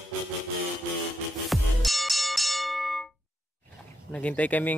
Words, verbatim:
Naghintay kaming